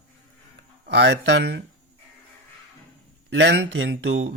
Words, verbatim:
आयतन length into